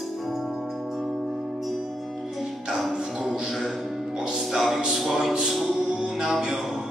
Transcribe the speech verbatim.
Tam w górze postawił słońcu namiot.